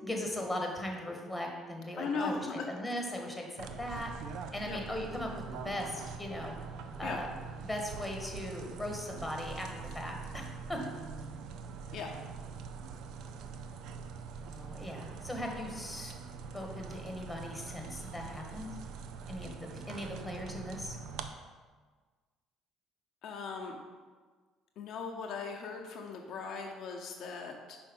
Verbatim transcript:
gives us a lot of time to reflect and be I like, "Oh, I know. wish I'd done this, I wish I'd said that." Yeah, And I mean, oh, you come up with the best, you know, uh, yeah, best way to roast somebody after the fact. yeah. Yeah. So have you spoken to anybody since that happened? Any of the any of the players in this? Um, no, what I heard from the bride was that